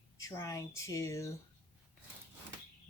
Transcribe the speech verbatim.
trying to